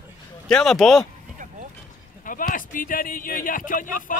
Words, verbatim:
Get on the ball. I've got a speed in you, you're on your